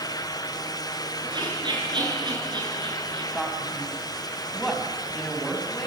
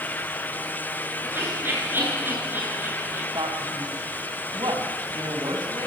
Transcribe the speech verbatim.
Dua.